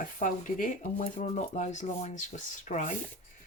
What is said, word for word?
I folded it, and whether or not those lines were straight,